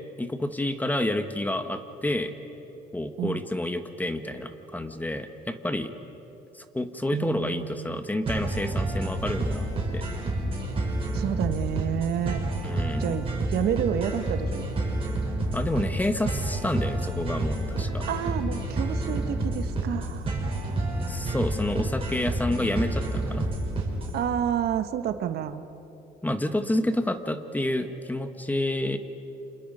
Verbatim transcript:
居心地いいからやる気があってこう効率も良くてみたいな感じで、やっぱりそこそういうところがいいとさ、全体の生産性も上がるんだなって。そうだね、うん、じゃあ辞めるの嫌だったでしょ。あでもね閉鎖したんだよね、そこがもう確か。ああもう強制的ですか。そう、そのお酒屋さんが辞めちゃったのかな。ああそうだったんだ。まあずっと続けたかったっていう気持ち